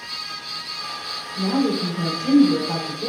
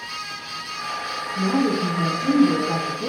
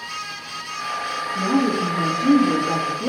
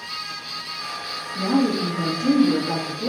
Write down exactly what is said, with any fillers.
Now you can continue back again.